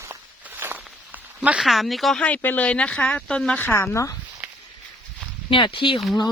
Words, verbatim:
มะขามนี่ก็ให้ไปเลยนะคะต้นมะขามเนาะเนี่ยที่ของเรา